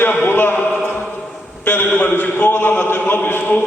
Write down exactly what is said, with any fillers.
була перекваліфікована на Тернопільську